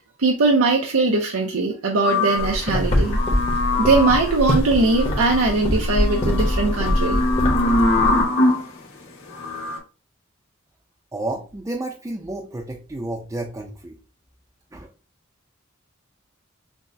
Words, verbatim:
People might feel differently about their nationality. They might want to leave and identify with a different country. Or they might feel more protective of their country.